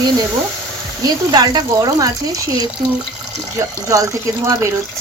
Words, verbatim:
দিয়ে নেব। যেহেতু ডালটা গরম আছে সেহেতু জল থেকে ধোয়া বেরোচ্ছে।